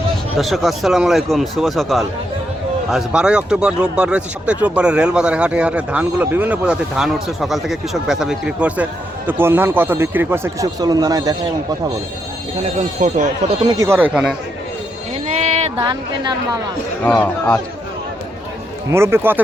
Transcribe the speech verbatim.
দর্শক আসসালামু আলাইকুম, শুভ সকাল। আজ বারোই অক্টোবর রোববার রয়েছে, প্রত্যেক রোববারে রেলবাজারে হাটে হাটে ধানগুলো বিভিন্ন প্রজাতির ধান উঠছে। সকাল থেকে কৃষক বেচা বিক্রি করছে। তো কোন ধান কত বিক্রি করছে কৃষক চলুন জানায় দেখায় এবং কথা বলে। এখানে একদম ছোট ছোট, তুমি কি করো এখানে? ধান কেনার মামা। ও আচ্ছা, মুরব্বী কত